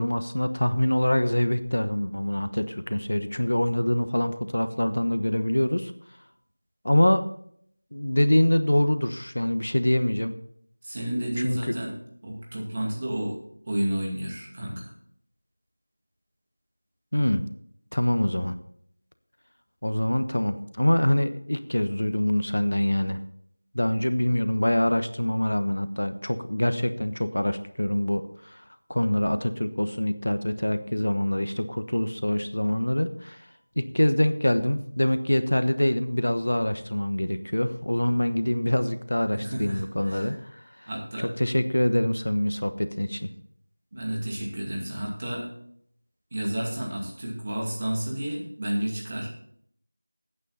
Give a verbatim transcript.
Aslında tahmin olarak Zeybek derdim ama Atatürk'ün sevdiği. Çünkü oynadığını falan fotoğraflardan da görebiliyoruz. Ama dediğinde doğrudur. Yani bir şey diyemeyeceğim. Senin dediğin Çünkü zaten o toplantıda o oyunu oynuyor kanka. hmm, tamam o zaman. O zaman tamam. Ama hani ilk kez duydum bunu senden yani. Daha önce bilmiyordum. Bayağı araştırmama rağmen hatta çok gerçekten çok araştırıyorum bu konuları. Atatürk olsun, İttihat ve Terakki zamanları, işte Kurtuluş Savaşı zamanları. İlk kez denk geldim. Demek ki yeterli değilim. Biraz daha araştırmam gerekiyor. O zaman ben gideyim birazcık daha araştırayım bu konuları. Çok Hatta teşekkür ederim samimi sohbetin için. ben de teşekkür ederim sana. Hatta yazarsan Atatürk Vals Dansı diye bence çıkar.